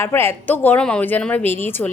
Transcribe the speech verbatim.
তারপর এত গরম ওই জন্য আমরা বেরিয়ে চলে